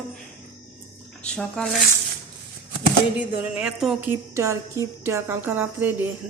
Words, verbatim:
সকালে রেডি ধরেন এত কিপটা আর কিপটা কালকা রাত্রে